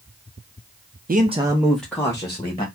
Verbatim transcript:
He and Tom moved cautiously back.